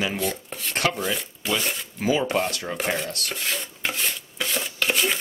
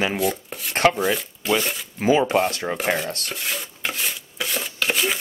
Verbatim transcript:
Then we'll cover it with more plaster of Paris.